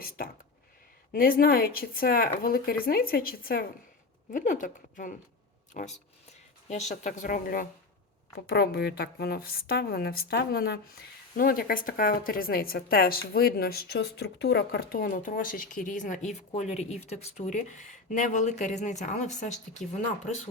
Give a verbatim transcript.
ось так. Не знаю, чи це велика різниця, чи це видно так вам? Ось. Я ще так зроблю, попробую, так воно вставлене, вставлено. Ну, от якась така от різниця. Теж видно, що структура картону трошечки різна і в кольорі, і в текстурі. Невелика різниця, але все ж таки вона присутня.